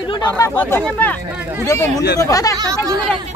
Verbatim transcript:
Dulu dong Mbak, fotonya Mbak. Udah Pak, mundur Pak. Kata gini deh.